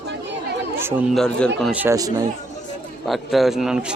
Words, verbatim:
সৌন্দর্যের কোনো শেষ নাই। পার্কটা অনেক